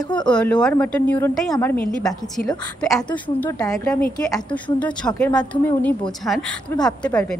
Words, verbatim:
দেখো lower motor নিউরনটাই আমার mainly বাকি ছিল। তো এত সুন্দর ডায়াগ্রাম এঁকে এত সুন্দর ছকের মাধ্যমে উনি বোঝান, তুমি ভাবতে পারবে